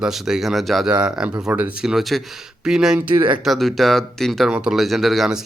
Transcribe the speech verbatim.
তার সাথে এখানে যা যা এম পি ফোরটির স্কিন রয়েছে, পি নাইনটির একটা দুইটা তিনটার মতো লেজেন্ডের গান